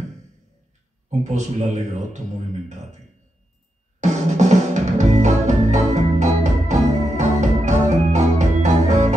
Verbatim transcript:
un po' sull'allegrotto movimentati.